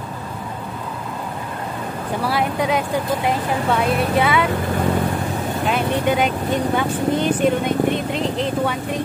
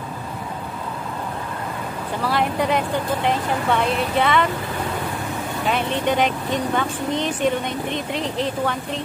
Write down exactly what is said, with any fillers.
Sa mga interested potential buyer dyan, kindly direct inbox me zero nine three three eight one three